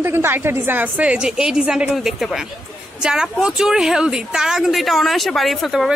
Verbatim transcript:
কিন্তু আরেকটা ডিজাইন আছে, যে এই ডিজাইনটা কিন্তু দেখতে পারেন। যারা প্রচুর হেলদি তারা কিন্তু এটা অনায়াসে বাড়িয়ে ফেলতে পারবে।